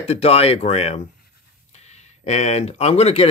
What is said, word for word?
the diagram, and I'm going to get